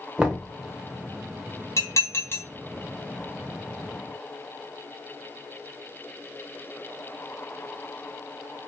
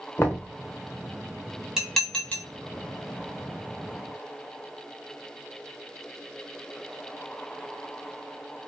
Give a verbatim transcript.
(no speech)